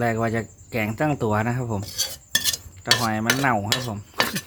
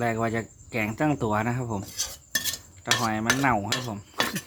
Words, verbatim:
แรกว่าจะแกงตั้งตัวนะครับผมแต่หอยมันเน่าครับผม